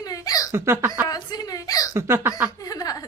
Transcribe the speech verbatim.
नहीं, नहीं।